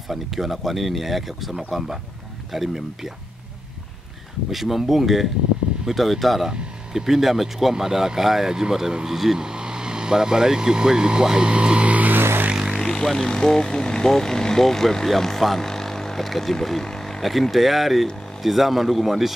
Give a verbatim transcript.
fanikiwa na kwa nini nia yake ya kusema kwamba Tarime mpya. Mheshimiwa mbunge Mwita Wetara kipindi amechukua madaraka haya ya jimbo la Tarime vijijini, barabara hii kweli ilikuwa haipitiki. Ilikuwa ni mbovu mbovu mbovu ya mfano katika jimbo hili. Lakini tayari tizama ndugu mwandishi